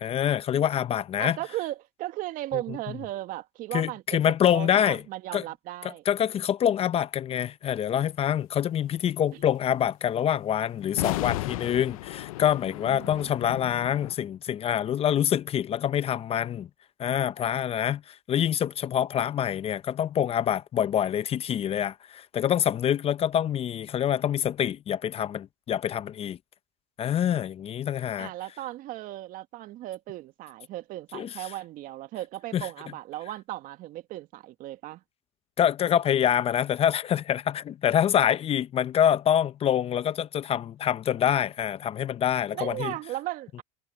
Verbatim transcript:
อาเขาเรียกว่าอาบัตินะ ก็คือก็คือในมุมเธอเธอแบบคิดว่ามันคือมันปลงได้มันยอมรับได้ก็ก็คือเขาปลงอาบัติกันไงเดี๋ยวเล่าให้ฟังเขาจะมีพิธีกงปลงอาบัติกันระหว่างวันหรือสองวันทีนึงก็หมายถึงว่าต้องชำระล้างสิ่งสิ่งอ่ารู้แล้วรู้สึกผิดแล้วก็ไม่ทำมันอ่าพระนะแล้วยิ่งเฉพาะพระใหม่เนี่ยก็ต้องปลงอาบัติบ่อยๆเลยทีๆเลยอะแต่ก็ต้องสำนึกแล้วก็ต้องมีเขาเรียกว่าต้องมีสติอย่าไปทำมันอย่าไปทำมันอีกอ่าอย่างนี้ต่างหากอ่าแล้วตอนเธอแล้วตอนเธอตื่นสายเธอตื่นสายแค่วันเดียวแล้วเธอก็ไปปรงอาบัติแล้ววันต่อมาเธอไม่ตื่นสายอีกเลยปะก็ก็ก็พยายามนะแต่ถ้าแต่ถ้าแต่ถ้าสายอีกมันก็ต้องปรงแล้วก็จะจะทำทำจนได้อ่าทำให้มันได้แล้วก็วันที่แล้วมัน